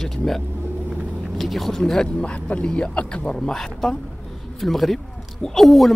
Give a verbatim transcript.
الماء اللي كيخرج من هذه المحطة اللي هي أكبر محطة في المغرب وأول